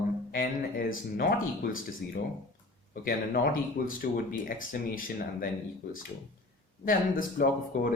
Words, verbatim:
n is not equals to zero, okay, and a not equals to would be exclamation and then equals to, then this block of code